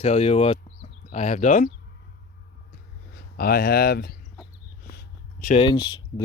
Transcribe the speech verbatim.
tell you what I have done. I have changed the